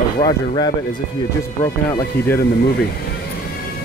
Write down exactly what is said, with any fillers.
Roger Rabbit as if he had just broken out like he did in the movie.